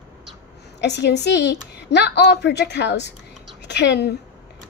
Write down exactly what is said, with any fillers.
As you can see, not all projectiles can